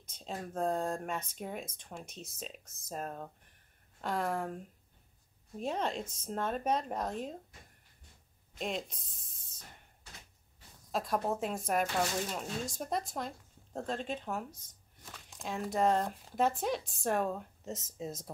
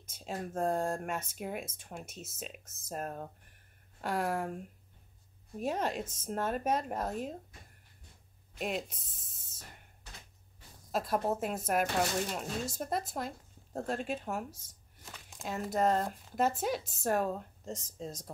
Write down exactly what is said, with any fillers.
and the mascara is twenty-six. So um, yeah, it's not a bad value. It's a couple of things that I probably won't use, but that's fine. They'll go to good homes. And uh, that's it. So this is going